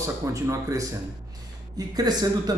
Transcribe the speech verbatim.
possa continuar crescendo. E crescendo também